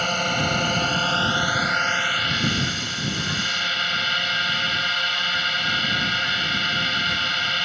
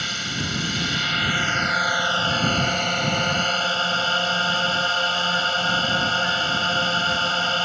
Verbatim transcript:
(no speech)